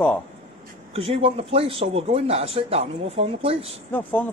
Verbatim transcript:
For? Because you want the police, so we'll go in there, sit down and we'll phone the police. No, phone the